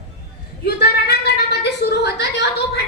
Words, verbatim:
युद्ध रणांगणामध्ये सुरू होतं तेव्हा तो